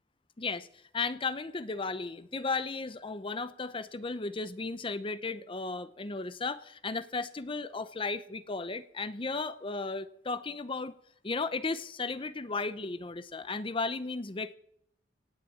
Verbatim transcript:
Yes, and coming to Diwali, Diwali is on one of the festival which is being celebrated uh, in Orissa, and the festival of life we call it. And here, uh, talking about, you know, it is celebrated widely in Orissa, and Diwali means victory